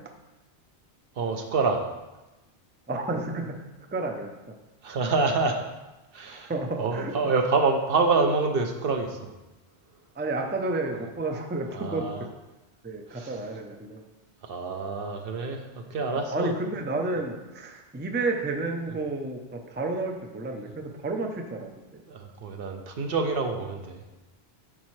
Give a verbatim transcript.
어, 숟가락. 아, 숟가락, 숟가락이었어. 어, 아, 야, 밥, 안- 밥을 안 먹는데 숟가락이 있어. 아니, 아까 전에 먹고 나서 그거 아, 네, 갖다 놔야 돼가지고. 아, 그래? 오케이, 아니, 알았어. 근데 나는 입에 대는 거가 바로 나올 줄 몰랐는데. 그래서 바로 맞출 줄 알았는데. 아, 거의 난 탐정이라고 보면 돼.